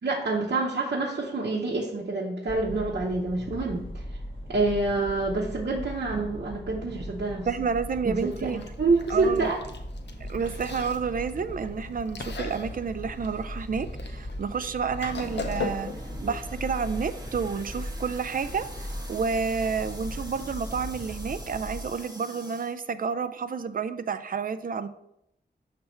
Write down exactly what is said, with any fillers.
لأ بتاع مش عارفة نفسه اسمه ايه، ليه اسم كده البتاع اللي بنقعد عليه ده، مش مهم. آه بس بجد انا انا بجد مش مصدقة بس نفسي. احنا لازم يا مصدقة، بنتي. مش اه. مصدقة. بس احنا برضه لازم ان احنا نشوف الاماكن اللي احنا هنروحها هناك، نخش بقى نعمل آه، بحث كده على النت ونشوف كل حاجة و... ونشوف برضه المطاعم اللي هناك. انا عايزة اقولك برضه ان انا نفسي اجرب حافظ ابراهيم بتاع الحلويات اللي عنده.